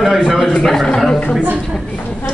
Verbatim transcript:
No, he's always just like